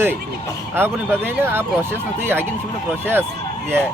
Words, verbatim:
Apa nih bagainya? Ah proses nanti yakin sebenarnya proses. Ya.